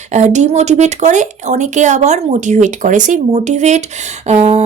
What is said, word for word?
Demotivate করে, অনেকে আবার মোটিভেট করে। সেই মোটিভেট